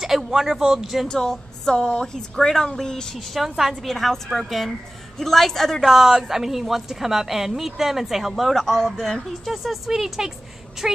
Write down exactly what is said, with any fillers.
A wonderful, gentle soul. He's great on leash. He's shown signs of being housebroken. He likes other dogs. I mean, he wants to come up and meet them and say hello to all of them. He's just so sweet. He takes treats.